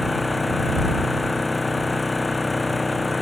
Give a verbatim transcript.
(no speech)